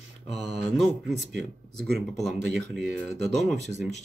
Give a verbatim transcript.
Ну, в принципе, с горем пополам доехали до дома, все замечательно.